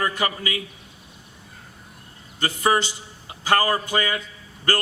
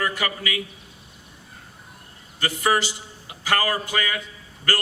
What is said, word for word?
Company, the first power plant